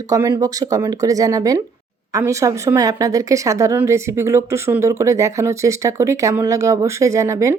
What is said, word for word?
Comment বক্সে comment করে জানাবেন। আমি সব সময় আপনাদেরকে সাধারণ রেসিপিগুলো একটু সুন্দর করে দেখানোর চেষ্টা করি, কেমন লাগে অবশ্যই জানাবেন।